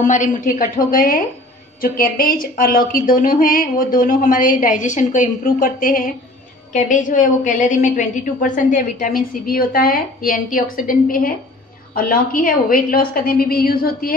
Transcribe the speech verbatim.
हमारे मुट्ठी कट हो गए हैं। जो कैबेज और लौकी दोनों हैं वो दोनों हमारे डाइजेशन को इम्प्रूव करते हैं। कैबेज जो है वो कैलोरी में बाईस परसेंट है, विटामिन सी भी होता है, ये एंटीऑक्सीडेंट भी है। और लौकी है वो वेट लॉस करने में भी यूज होती है।